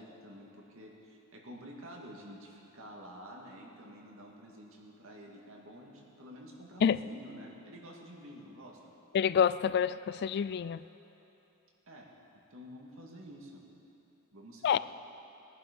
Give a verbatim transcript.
também porque é complicado a gente ficar lá, né, e também não dar um presentinho pra ele. É bom a gente pelo menos comprar um É, vinho, né? Ele gosta de vinho, não gosta? ele gosta, agora gosta de vinho. É, então vamos fazer isso. Vamos se É,